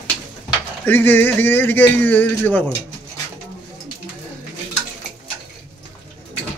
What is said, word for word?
এদিকে এদিকে এদিকে এদিকে বার করো।